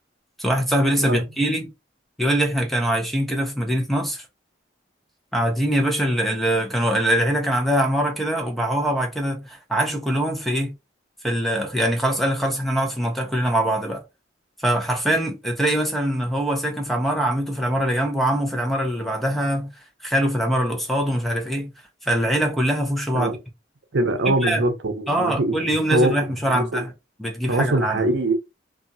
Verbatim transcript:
بس واحد صاحبي لسه بيحكي لي، يقول لي احنا كانوا عايشين كده في مدينة نصر، قاعدين يا باشا، ال- ال- كانوا العيلة كان عندها عمارة كده وباعوها، وبعد كده عاشوا كلهم في ايه، في ال يعني خلاص، قال لي خلاص احنا نقعد في المنطقة كلنا مع بعض بقى. فحرفيا تلاقي مثلا هو ساكن في عمارة، عمته في العمارة اللي جنبه، عمه في العمارة اللي بعدها، خاله في العمارة اللي قصاده، ومش عارف ايه. فالعيلة كلها في وش بعض كده. تبقى اه بتجيب بقى، بالظبط. اه كل يوم نازل رايح هو مشوار عن ده، بتجيب حاجة من تواصل عندها. حقيقي.